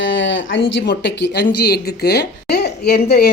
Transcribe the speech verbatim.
அஞ்சு முட்டைக்கு அஞ்சு எக்குக்கு எந்த